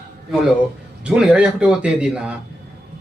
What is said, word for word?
June ఇరవై ఒకటవ తేదీన